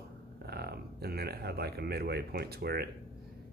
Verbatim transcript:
um, and then it had like a midway point to where it